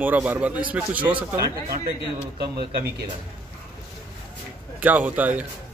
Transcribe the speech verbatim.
हो रहा बार बार, तो इसमें कुछ हो सकता है? कम कमी के क्या होता है?